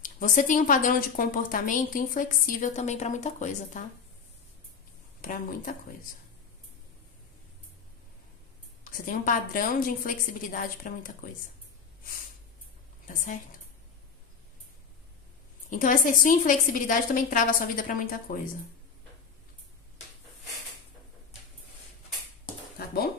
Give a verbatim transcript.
Você tem um padrão de comportamento inflexível também pra muita coisa, tá? Pra muita coisa. Você tem um padrão de inflexibilidade pra muita coisa. Tá certo? Então, essa sua inflexibilidade também trava a sua vida pra muita coisa. Tá bom?